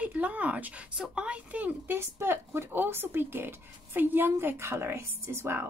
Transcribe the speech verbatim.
quite large. So I think this book would also be good for younger colourists as well.